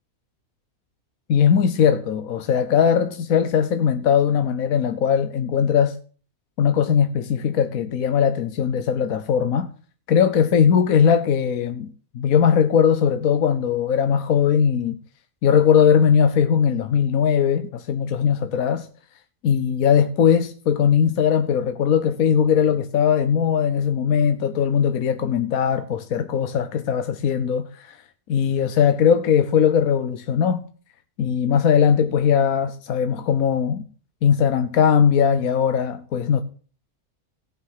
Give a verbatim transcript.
Y es muy cierto, o sea, cada red social se ha segmentado de una manera en la cual encuentras una cosa en específica que te llama la atención de esa plataforma. Creo que Facebook es la que yo más recuerdo, sobre todo cuando era más joven y yo recuerdo haberme unido a Facebook en el dos mil nueve, hace muchos años atrás, y ya después fue con Instagram, pero recuerdo que Facebook era lo que estaba de moda en ese momento, todo el mundo quería comentar, postear cosas que estabas haciendo. Y, o sea, creo que fue lo que revolucionó. Y más adelante, pues ya sabemos cómo Instagram cambia y ahora, pues no.